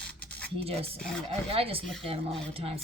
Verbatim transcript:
he just, I, I just looked at him all the time.